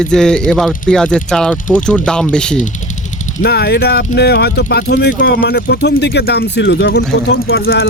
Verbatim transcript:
যে এবার পেঁয়াজের চারার প্রচুর দাম বেশি। না, এটা আপনি হয়তো প্রাথমিক মানে প্রথম দিকে দাম ছিল, যখন প্রথম পর্যায়ে